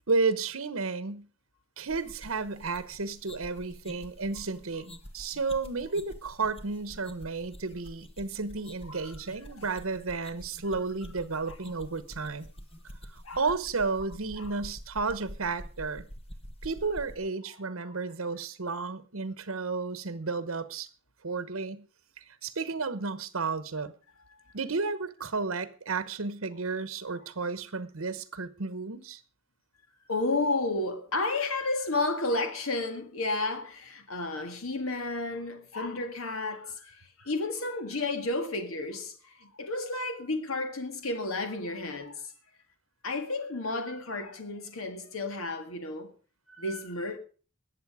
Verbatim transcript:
With streaming, kids have access to everything instantly. So maybe the cartoons are made to be instantly engaging rather than slowly developing over time. Also, the nostalgia factor. People our age remember those long intros and build-ups fondly. Speaking of nostalgia, did you ever collect action figures or toys from these cartoons? Oh, I had a small collection, yeah. Uh, He-Man, Thundercats, even some G I. Joe figures. It was like the cartoons came alive in your hands. I think modern cartoons can still have, you know, this mer-